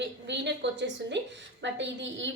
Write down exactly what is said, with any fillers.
V-neck వచ్చేస్తుంది. But ఇది ఈ